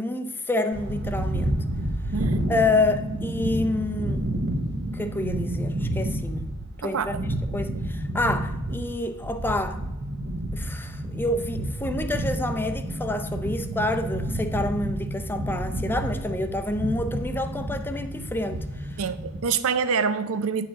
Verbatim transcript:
um inferno, literalmente. Uh, e o que é que eu ia dizer? Esqueci-me. Estou a entrar nesta coisa. Ah, e opa, eu vi, fui muitas vezes ao médico falar sobre isso, claro, de receitar uma medicação para a ansiedade, mas também eu estava num outro nível completamente diferente. Sim, na Espanha deram-me um comprimido